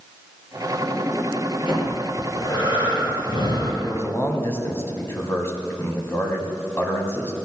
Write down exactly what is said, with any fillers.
The long distance to be traversed between the guarded utterances